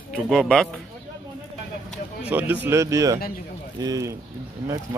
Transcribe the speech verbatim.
to go back. So this lady here, he, he makes money.